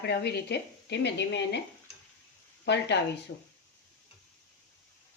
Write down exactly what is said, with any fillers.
આપણે આવી રીતે ધીમે ધીમે એને પલટાવીશું.